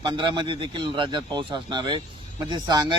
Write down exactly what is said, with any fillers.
पंधरा मध्ये देखील राज्यात पाऊस असणार आहे. म्हणजे सांगायचं